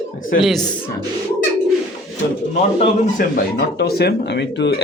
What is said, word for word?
Please. নটটাও কিন্তু same ভাই, নটটাও same. আমি একটু